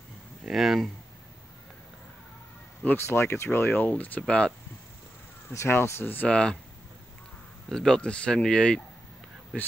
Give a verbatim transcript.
and looks like it's really old. It's about, this house is uh, was built in seventy-eight.